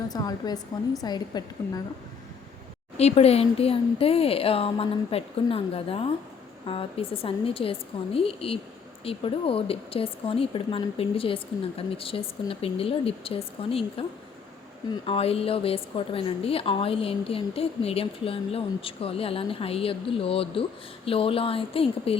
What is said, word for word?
Salt వేసుకొని సైడ్కి పెట్టుకున్నాను. ఇప్పుడు ఏంటి అంటే మనం పెట్టుకున్నాం కదా పీసెస్ అన్నీ చేసుకొని ఇప్పుడు డిప్ చేసుకొని ఇప్పుడు మనం పిండి చేసుకున్నాం కదా మిక్స్ చేసుకున్న పిండిలో డిప్ చేసుకొని ఇంకా ఆయిల్లో వేసుకోవటమేనండి. ఆయిల్ ఏంటి అంటే మీడియం ఫ్లేమ్లో ఉంచుకోవాలి, అలానే హై వద్దు లో వద్దు. లోలో అయితే ఇంకా